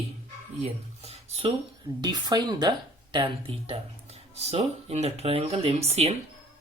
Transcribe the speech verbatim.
n. So define the tan theta. So in the triangle M C N,